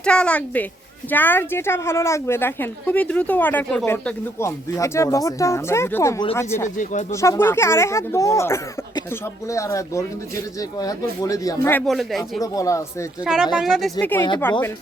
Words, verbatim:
এটা লাগবে, যার যেটা ভালো লাগবে দেখেন খুবই দ্রুত অর্ডার করবেন। বহরটা কিন্তু কম, দুই হাত বড় আছে। বহরটা হচ্ছে কম। আচ্ছা সবগুলো কি আড়াই হাত বড়? সবগুলো আড়াই হাত বড়, কিন্তু যেটা যে কয় হাত বড় বলে দিই আমরা। হ্যাঁ বলে দেই, পুরো বলা আছে। সারা বাংলাদেশ থেকে নিতে পারবেন।